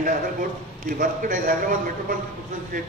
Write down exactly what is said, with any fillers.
and other courts, he worked as Hyderabad Metropolitan State